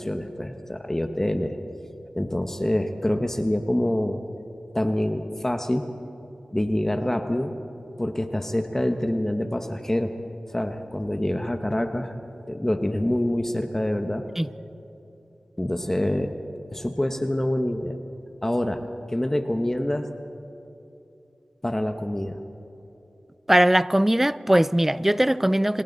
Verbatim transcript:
pues, o sea, hay hoteles. Entonces, creo que sería como también fácil de llegar rápido porque está cerca del terminal de pasajeros, ¿sabes? Cuando llegas a Caracas, lo tienes muy, muy cerca de verdad. Sí. Entonces, eso puede ser una buena idea. Ahora, ¿qué me recomiendas para la comida? Para la comida, pues mira, yo te recomiendo que